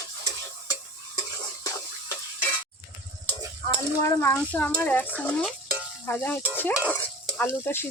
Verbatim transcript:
আলু আর মাংস আমার একসঙ্গে ভাজা হচ্ছে। আলুটা